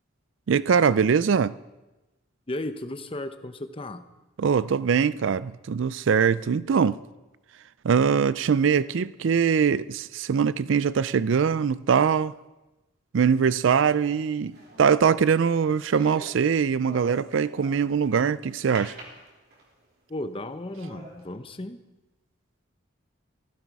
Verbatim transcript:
E aí, cara, beleza? E aí, tudo certo? Como você tá? Ô, tô bem, cara, tudo certo. Então, ah, eu te chamei aqui porque s- semana que vem já tá chegando, tal, meu aniversário e tá, eu tava querendo chamar você e uma galera pra ir comer em algum lugar. O que que você acha? Pô, da hora, mano. Vamos sim.